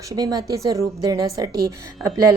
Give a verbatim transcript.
लक्ष्मी मातेचं रूप देण्यासाठी आपल्याला